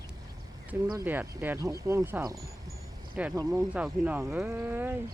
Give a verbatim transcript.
ถึงรถแดดแดดหกโมงเช้าแดดหกโมงเช้าพี่น้องเอ้ย